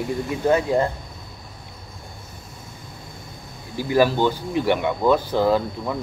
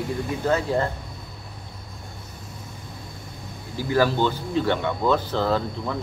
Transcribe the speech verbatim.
begitu aja. Dibilang bosen juga nggak bosen, cuman